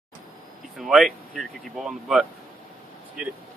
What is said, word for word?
Ethan White, here to kick you bowl in the butt. Let's get it.